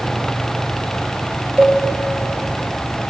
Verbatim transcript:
(no speech)